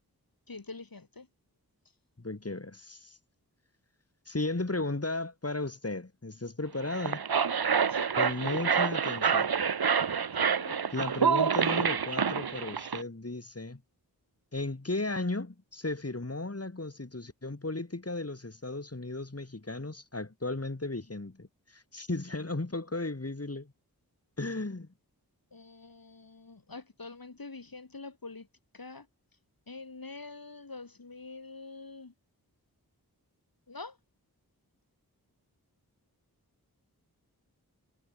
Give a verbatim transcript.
Qué inteligente. Para que veas. Siguiente pregunta para usted. ¿Estás preparada? Con mucha atención. La pregunta número cuatro para usted dice: ¿en qué año se firmó la Constitución Política de los Estados Unidos Mexicanos actualmente vigente? Si será un poco difícil. Mm, actualmente vigente la política en el dos mil... ¿No?